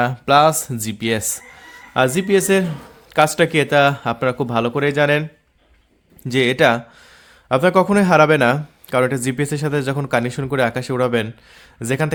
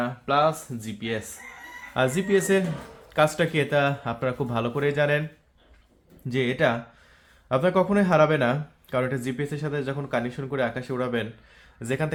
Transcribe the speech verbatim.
Plus GPS. আর জিপিএসের কাজটা কি এটা আপনারা খুব ভালো করেই জানেন যে এটা আপনারা কখনোই হারাবে না, কারণ এটা জিপিএসের সাথে যখন কানেকশন করে আকাশে উড়াবেন, যেখান